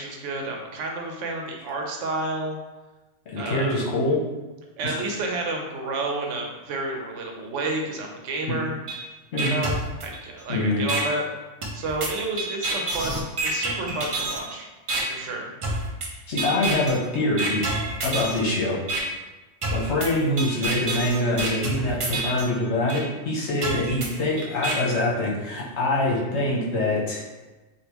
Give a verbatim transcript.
animation's good. I'm kind of a fan of the art style. And the character's Um, cool. and at least they had him grow in a very relatable way because I'm a gamer. Mhm. You know, I get, like, I get all Mhm. that. So it was, it's a fun, it's super fun to watch, for sure. See, I have a theory about this show. A friend who's read the manga and he's not confirmed about it, he said that he think I, as I think, I think that